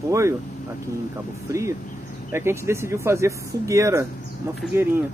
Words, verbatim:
apoio aqui em Cabo Frio, é que a gente decidiu fazer fogueira, uma fogueirinha.